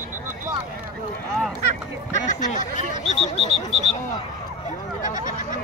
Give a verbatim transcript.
Ah, that's it. That's it. That's it.